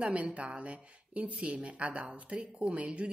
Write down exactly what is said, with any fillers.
fondamentale, insieme ad altri come il giudizio